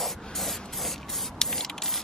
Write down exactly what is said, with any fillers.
(no speech)